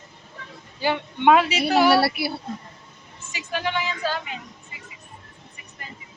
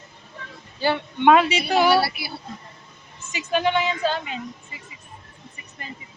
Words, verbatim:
Yung mahal dito. Yung lalaki. six ano lang yan sa amin. six, six, six ninety.